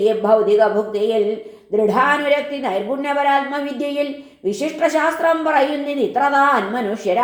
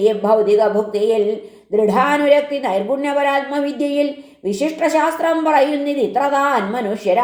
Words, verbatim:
ഭൗതിക ഭുക്തിയിൽ ദൃഢാനുരക്തി നൈർഗുണ്യപരാത്മവിദ്യയിൽ വിശിഷ്ടശാസ്ത്രം പറയുന്നിത് ഇത്രതാൻ മനുഷ്യരാ